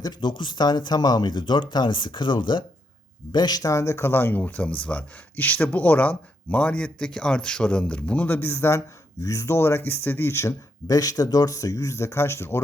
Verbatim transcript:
dokuz tane tamamıydı. dört tanesi kırıldı. beş tane de kalan yumurtamız var. İşte bu oran maliyetteki artış oranıdır. Bunu da bizden yüzde olarak istediği için beşte dört ise yüzde kaçtır?